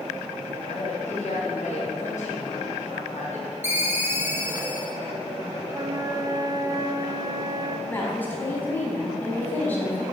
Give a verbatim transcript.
Round twenty-three, and they finish